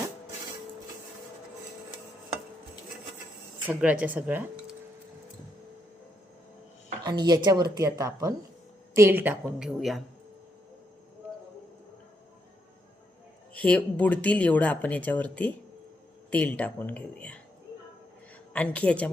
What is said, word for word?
सगळ्याच्या सगळ्या. आणि याच्यावरती आता आपण तेल टाकून घेऊया. हे बुडतील एवढं आपण याच्यावरती तेल टाकून घेऊया. आणखी याच्या